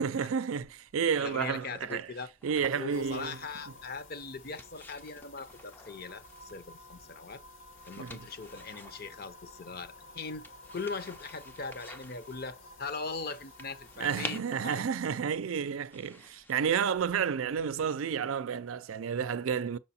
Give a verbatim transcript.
ايه والله تخيل حب... كاتب كذا. ايه حبيبي. وصراحه هذا اللي بيحصل حاليا انا ما كنت اتخيله تصير قبل خمس سنوات لما كنت اشوف الانمي شيء خاص بالصغار. الحين كل ما شفت احد يتابع الانمي اقول له هلا والله في الناس الفاهمين. ايه يا اخي، يعني ها والله فعلا الانمي صار زي علامه بين الناس. يعني اذا حد قال لي